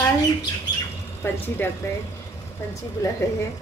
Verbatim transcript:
पंछी डक रहे, पंछी बुला रहे हैं।